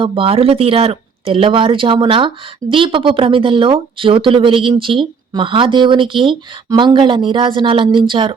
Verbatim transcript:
బారులు తీరారు. తెల్లవారుజామున దీపపు ప్రమిదల్లో జ్యోతులు వెలిగించి మహాదేవునికి మంగళ నీరాజనాలందించారు.